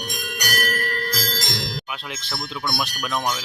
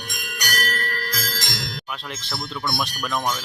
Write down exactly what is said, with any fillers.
પાછળ એક ચબૂતરો પણ મસ્ત બનાવવામાં આવેલો